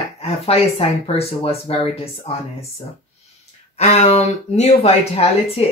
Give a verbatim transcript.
a fire sign person was very dishonest. Um, new vitality.